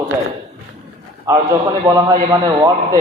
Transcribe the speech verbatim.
বোঝায়। আর যখনই বলা হয় ইমানের অর্ধেক